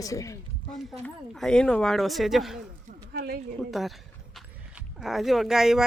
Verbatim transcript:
છે આ એનો વાળો છે જો ઉતાર આ જો ગાય